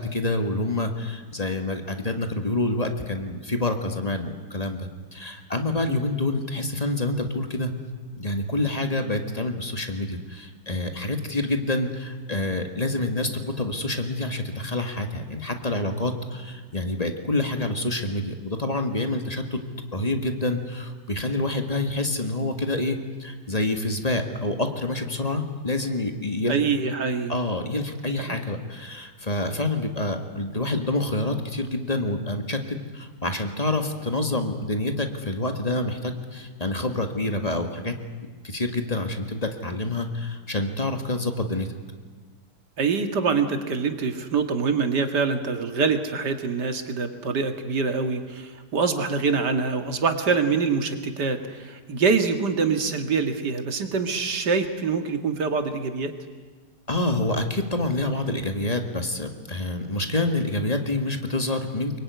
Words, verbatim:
كده واللي هم زي ما أجدادنا كانوا بيقولوا الوقت كان فيه بركة زمان والكلام ده. أمّا بقى اليومين دول تحس فعلًا زي ما أنت بتقول كده، يعني كل حاجة بقت تتعمل بالسوشيال ميديا، آآ حاجات كتير جدًا آآ لازم الناس تربطها بالسوشيال ميديا عشان تدخّلها حياتها، يعني حتى العلاقات يعني بقت كل حاجة على السوشيال ميديا، وده طبعًا بيعمل تشتُّت رهيب جدًا، وبيخلّي الواحد بقى يحس إن هو كده إيه، زي في سباق أو قطر ماشي بسرعة لازم ي يلحق حقيقي، حقيقي. آه، يلحق أي حاجة بقى. ففعلًا بيبقى الواحد قدامه خيارات كتير جدًا ويبقى متشتت، وعشان تعرف تنظّم دنيتك في الوقت ده محتاج يعني خبرة كبيرة بقى وحاجات كتير جدًا عشان تبدأ تتعلمها، عشان تعرف كده تضبّط دنيتك. حقيقي طبعًا أنت اتكلمت في نقطة مهمة، إن هي فعلًا تغلغلت في حياة الناس كده بطريقة كبيرة أوي، وأصبح لا غنى عنها، وأصبحت فعلًا من المشتتات. جايز يكون ده من السلبية اللي فيها، بس أنت مش شايف إنه ممكن يكون فيها بعض الإيجابيات؟ آه، هو أكيد طبعًا ليها بعض الإيجابيات، بس آآ المشكلة إن الإيجابيات دي مش بتظهر من